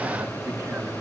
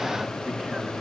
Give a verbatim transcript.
(no speech)